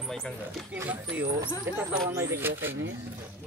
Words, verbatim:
あんまりいかんから。いけますよ。絶対触らないでくださいね。